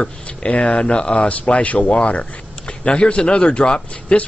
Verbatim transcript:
and uh, a splash of water. Now here's another drop. This